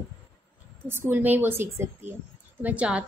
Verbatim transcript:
तो स्कूल में ही वो सीख सकती है। तो मैं चाहती